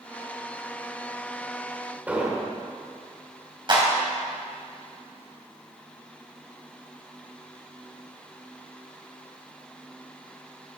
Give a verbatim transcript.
(no speech)